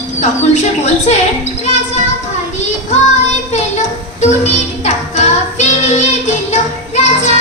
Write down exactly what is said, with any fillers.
তখন সে বলছে, রাজা ভারী ভয় পেল, টুনির টাকা ফিরিয়ে দিল। রাজা